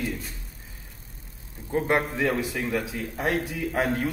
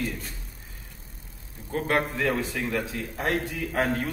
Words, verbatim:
To go back there, we're saying that the I D and user